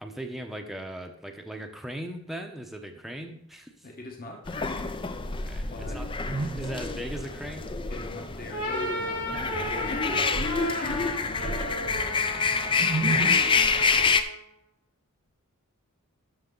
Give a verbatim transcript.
I'm thinking of like a like a, like a crane. Then is it a crane? It is not. Okay. Well, it's not. Is it as big as a crane? It is not there.